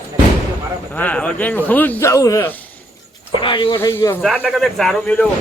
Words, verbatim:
હા હવે હું જ જવું છે. થઈ ગયો